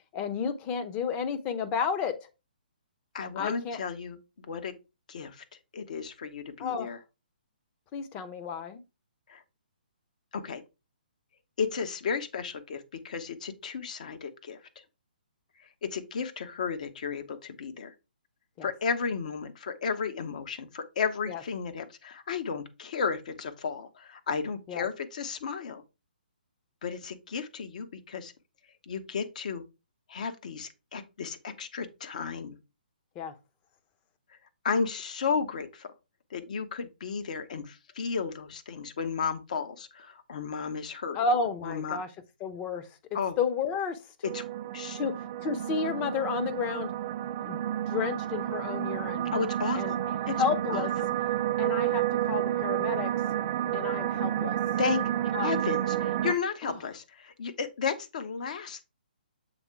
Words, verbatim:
and you can't do anything about it. I I want to can't. tell you what a gift it is for you to be Oh, there. please tell me why. Okay. It's a s- very special gift because it's a two sided gift. It's a gift to her that you're able to be there for Yes. every moment, for every emotion, for Yes. everything that happens. I don't care if it's a fall, I don't care Yes. if it's a smile, but it's a gift to you because you get to have these ex- this extra time. Yes. I'm so grateful that you could be there and feel those things when mom falls or mom is hurt Oh or my mom. gosh, it's the worst. It's Oh, the worst it's s- to to see your mother on the ground, drenched in her own urine oh, it's and awful. It's helpless, awful. and I have to call the paramedics, and I'm helpless. Thank Um, heavens. You're not oh, helpless. You, eh, that's the last.